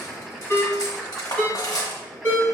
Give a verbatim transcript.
(no speech)